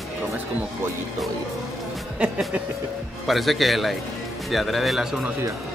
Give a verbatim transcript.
Comes como pollito, hijo. Parece que like, de adrede le hace unos días.